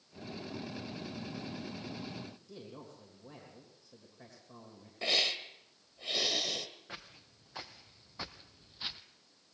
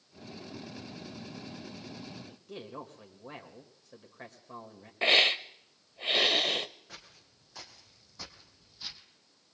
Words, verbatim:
Did it awfully well, said the crestfallen Rat.